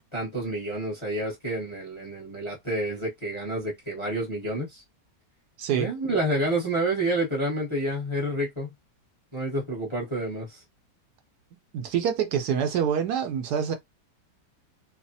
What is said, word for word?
tantos millones, o sea, ya ves que en el, en el Melate es de que ganas de que varios millones. Ya, Sí, las ganas una vez y ya literalmente ya eres rico. No necesitas preocuparte de más. fíjate que se me hace buena, ¿sabes?